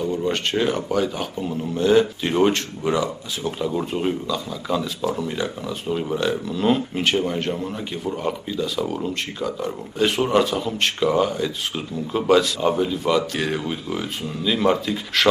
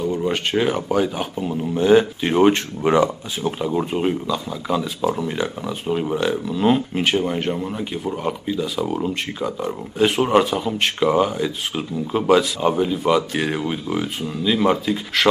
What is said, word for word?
Որված չէ, ապա այդ աղբը մնում է տիրոջ վրա, այսինքն օգտագործողի նախնական սպառում իրականացնողի վրա է մնում, մինչև այն ժամանակ, երբ որ աղբի դասավորում չի կատարվում։ Այսօր Արցախում չկա այդ սկզբունքը, բայց ավելի վատ երևույթ գոյություն ունի, մարդիկ